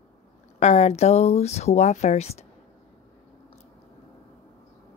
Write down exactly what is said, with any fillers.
are those who are first.